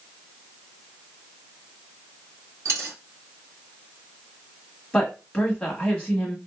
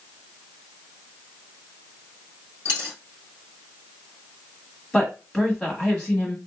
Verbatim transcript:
But, Bertha, I have seen him